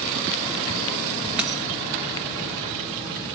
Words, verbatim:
(no speech)